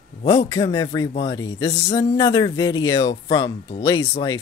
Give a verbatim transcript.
Welcome everybody, this is another video from Blaze Life